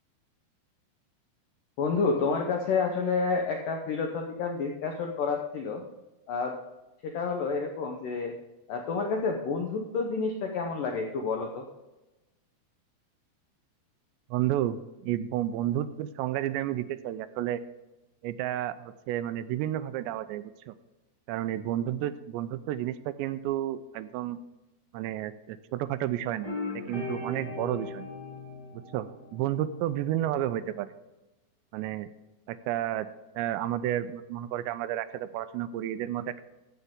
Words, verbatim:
বন্ধু, তোমার কাছে আসলে একটা ফিলোসফিক্যাল ডিসকাশন করার ছিল। আহ, সেটা হলো এরকম যে আহ, তোমার কাছে বন্ধুত্ব জিনিসটা কেমন লাগে একটু বলো তো। বন্ধু, এই ব- বন্ধুত্বের সংজ্ঞা যদি আমি দিতে চাই আসলে এটা হচ্ছে মানে বিভিন্ন ভাবে দেওয়া যায়, বুঝছো? কারণ এই বন্ধুত্ব বন্ধুত্ব জিনিসটা কিন্তু একদম মানে ছোটখাটো বিষয় না, এটা কিন্তু অনেক বড় বিষয়, বুঝছো? বন্ধুত্ব বিভিন্ন ভাবে হইতে পারে। মানে একটা আহ, আমাদের মনে করে যে আমরা যারা একসাথে পড়াশোনা করি এদের মধ্যে